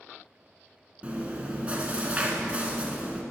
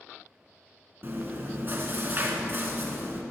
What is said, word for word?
(no speech)